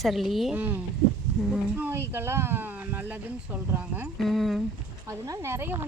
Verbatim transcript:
சரளி புற்றுநோய்கள்லாம் நல்லதுன்னு சொல்கிறாங்க. அதனால நிறைய